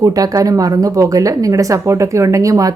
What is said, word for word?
കൂട്ടാക്കാനും മറന്നു പോകല്. നിങ്ങളുടെ സപ്പോർട്ടൊക്കെ ഉണ്ടെങ്കിൽ മാത്രം